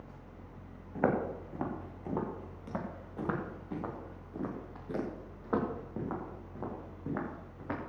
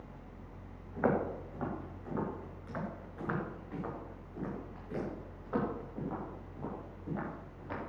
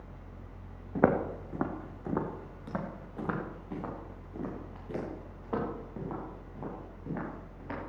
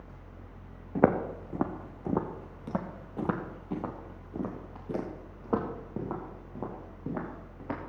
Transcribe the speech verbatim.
(no speech)